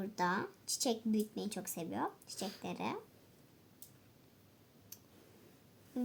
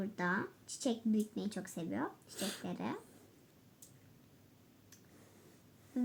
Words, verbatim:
Burada çiçek büyütmeyi çok seviyor. Çiçekleri.